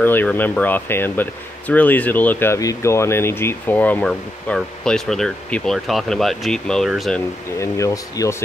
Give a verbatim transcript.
really remember offhand, but it's really easy to look up. You go on any Jeep forum or or place where there people are talking about Jeep motors, and and you'll you'll see